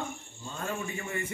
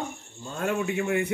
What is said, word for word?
മാല പൊട്ടിക്കുമ്പോൾ